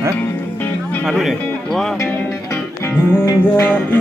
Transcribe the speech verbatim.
Hah? Anu deh. Wah.